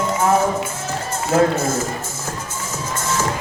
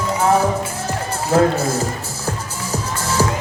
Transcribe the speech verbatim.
Out. Learner.